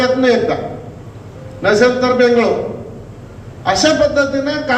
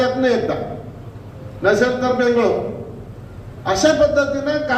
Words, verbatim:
येत नाही, नसेल तर बेंगळूर, अशा पद्धतीने